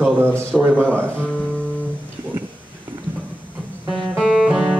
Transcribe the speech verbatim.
called The Story of My Life.